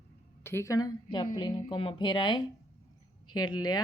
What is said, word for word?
ਠੀਕ ਹੈ ਨਾ। ਜਪ ਲਈ ਨੇ ਘੁੰਮ ਫਿਰ ਆਏ, ਖੇਡ ਲਿਆ।